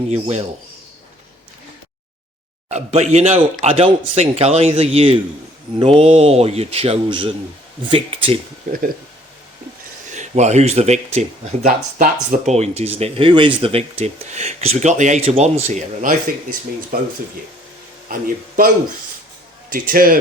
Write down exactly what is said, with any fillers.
you will. But you know, I don't think either you nor your chosen victim well, who's the victim? That's that's the point, isn't it? Who is the victim? Because we've got the eight of wands here, and I think this means both of you, and you're both determined